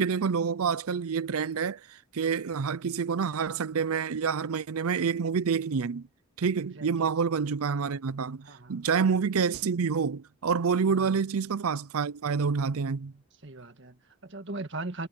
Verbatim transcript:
कि देखो लोगों को आजकल ये ट्रेंड है कि हर किसी को ना हर संडे में या हर महीने में एक मूवी देखनी है। ठीक है, ये एग्जैक्टली। माहौल बन चुका है हमारे यहाँ हाँ हाँ। का, चाहे मूवी कैसी भी हो। और बॉलीवुड वाले इस चीज का फा, फा, फायदा उठाते हैं। सही बात है। अच्छा तुम इरफान खान